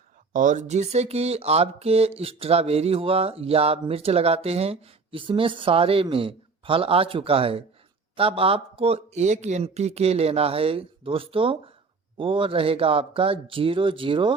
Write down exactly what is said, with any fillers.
और जिससे कि आपके स्ट्रॉबेरी हुआ या आप मिर्च लगाते हैं, इसमें सारे में फल आ चुका है। तब आपको एक एन पी के लेना है दोस्तों, वो रहेगा आपका जीरो जीरो